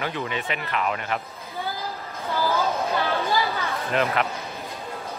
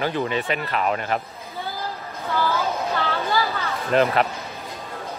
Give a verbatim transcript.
ต้องอยู่ในเส้นขาวนะครับหนึ่ง สอง สามเริ่มค่ะเริ่มครับ